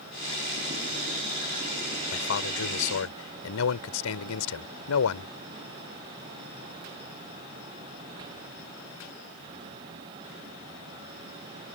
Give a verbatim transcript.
My father drew his sword, and no one could stand against him. No one.